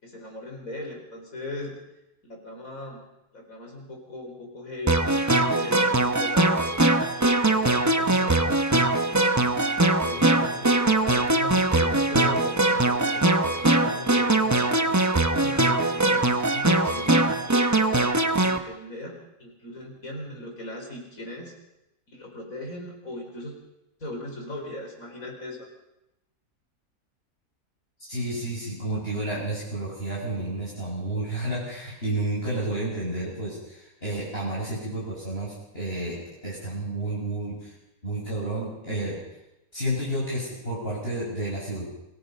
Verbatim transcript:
que se enamoren de él. Entonces, la trama, la trama es un poco, un poco heavy en ese, en ese lado. Incluso entienden lo que él hace y quién es, y lo protegen o incluso se vuelven sus novias. Imagínate eso. Sí, sí, sí, como te digo, la, la psicología femenina está muy rara y nunca las voy a entender, pues eh, amar ese tipo de personas eh, está muy, muy, muy cabrón. Eh, siento yo que es por parte de, de la seguridad.